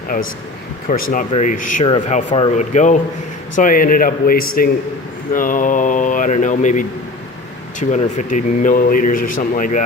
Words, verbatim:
I was, of course, not very sure of how far it would go. So I ended up wasting, oh, I don't know, maybe two hundred fifty milliliters or something like that.